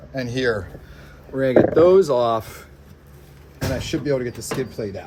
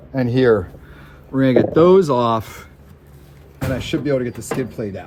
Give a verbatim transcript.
and here. We're gonna get those off, and I should be able to get the skid plate out.